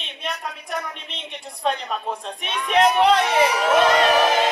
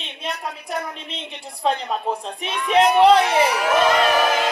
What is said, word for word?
Miaka mitano ni mingi, tusifanye makosa. C C M oye!